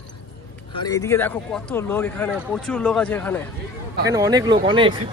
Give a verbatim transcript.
আর এদিকে দেখো কত লোক, এখানে প্রচুর লোক আছে, এখানে এখানে অনেক লোক, অনেক।